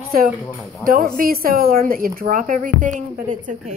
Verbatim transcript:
So don't be so alarmed that you drop everything, but it's okay.